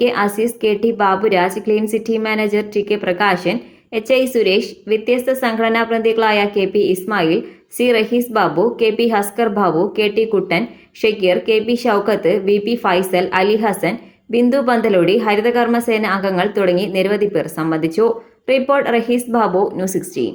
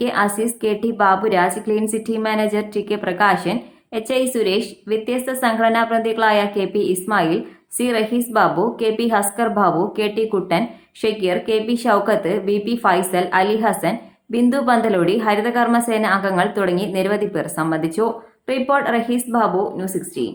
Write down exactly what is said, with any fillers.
K Azeez, K T Baburaj, clean city manager T K Prakashan, H I Suresh, വ്യത്യസ്ത സംഘടനാ പ്രതിനിധികളായ K P Ismail, C Rahees Babu, K P Haskar Babu, K T കുട്ടൻ, Shakir, K P Shoukath, V P Faisal, Ali Hasan, Bindu പന്തലോടി, ഹരിതകർമ്മസേന അംഗങ്ങൾ തുടങ്ങി നിരവധി പേർ സംബന്ധിച്ചു. Report Rahees Babu, news sixteen.